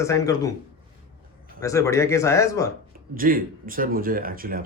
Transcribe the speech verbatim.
Sign कर दूं। वैसे बढ़िया केस आया इस बार जी सर। मुझे एक्चुअली